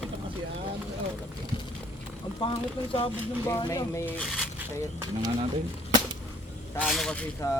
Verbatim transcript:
Kasi yan. Ang pangit ng sabog ng bahay. May, may, may, na nga natin. Sa ano kasi sa